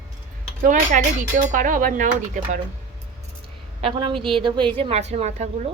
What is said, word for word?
তোমরা চাইলে দিতেও পারো, আবার নাও দিতে পারো। এখন আমি দিয়ে দেবো এই যে মাছের মাথাগুলো।